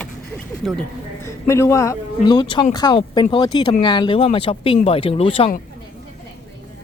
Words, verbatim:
ดูดิไม่รู้ว่ารู้ช่องเข้าเป็นเพราะว่าที่ทำงานหรือว่ามาช้อปปิ้งบ่อยถึงรู้ช่อง